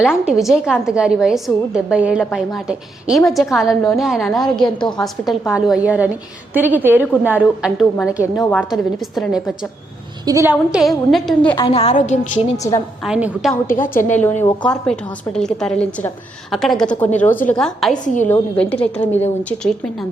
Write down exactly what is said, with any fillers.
అలాంటి విజయకాంత్ గారి వయసు డెబ్బై ఏళ్ల పైమాటే. ఈ మధ్య కాలంలోనే ఆయన అనారోగ్యంతో హాస్పిటల్ పాలు అయ్యారని, తిరిగి తేరుకున్నారు అంటూ మనకి ఎన్నో వార్తలు వినిపిస్తున్న నేపథ్యం. ఇదిలా ఉంటే ఉన్నట్టుండి ఆయన ఆరోగ్యం క్షీణించడం, ఆయన్ని హుటాహుటిగా చెన్నైలోని ఓ కార్పొరేట్ హాస్పిటల్కి తరలించడం, అక్కడ గత కొన్ని రోజులుగా ఐసీయూలోని వెంటిలేటర్ మీద ఉంచి ట్రీట్మెంట్